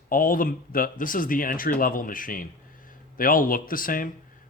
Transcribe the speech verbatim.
All the, the this is the entry level machine. They all look the same,